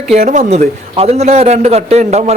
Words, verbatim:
ഒക്കെയാണ് വന്നത്. അതിൽ നിന്ന് രണ്ട് കട്ടയുണ്ടാവും.